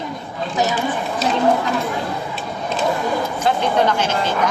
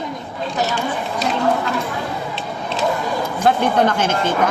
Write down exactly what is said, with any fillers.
Kaya nalimutan ko. Ba't dito na kayo nagkita?